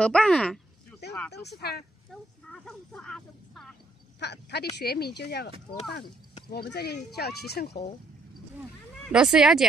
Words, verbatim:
河蚌啊？都都是它，都是它，都是它，都是它。它它的学名就叫河蚌，我们这里叫脐橙河。老师要讲。